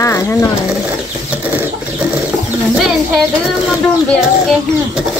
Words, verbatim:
อ่าให้หน่อยเป็นเทดื้อมาดมเบียร์เก่ง